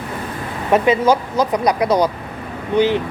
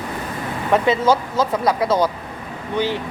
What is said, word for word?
มันเป็นรถรถสำหรับกระโดดลุย